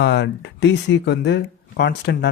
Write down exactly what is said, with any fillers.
டிசிக்கு வந்து கான்ஸ்டன்ட்